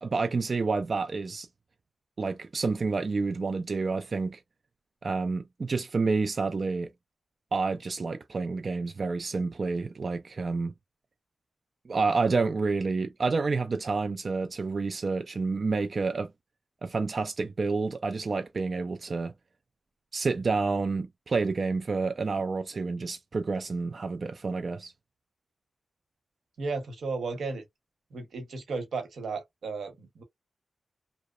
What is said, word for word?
but I can see why that is like something that you would want to do. I think um, just for me, sadly, I just like playing the games very simply. Like um, I, I don't really I don't really have the time to to research and make a, a a fantastic build. I just like being able to sit down, play the game for an hour or two, and just progress and have a bit of fun, I guess. Yeah, for sure. Well, again, it we- it just goes back to that uh,